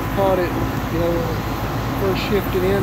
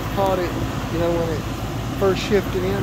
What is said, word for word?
caught it, you know, when it first shifted in.